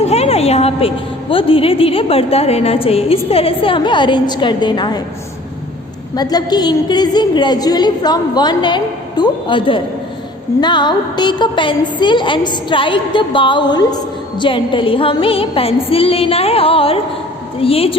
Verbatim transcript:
है ना यहाँ पे, वो धीरे धीरे बढ़ता रहना चाहिए। इस तरह से हमें अरेंज कर देना है, मतलब कि increasing gradually from one and to other. Now take a pencil and strike the bowls gently. हमें पेंसिल लेना है और ये जो